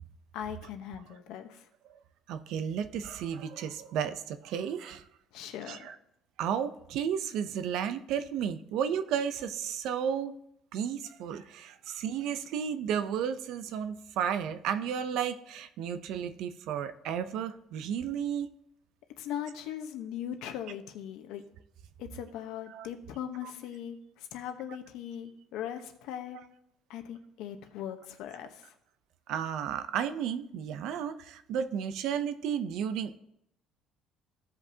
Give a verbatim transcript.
I can handle this. Okay, let us see which is best, okay? Sure. Okay, Switzerland, tell me, why you guys are so peaceful? Seriously, the world is on fire and you're like neutrality forever? Really? It's not just neutrality, like, it's about diplomacy, stability, respect. I think it works for us. Ah, I mean, yeah, but neutrality during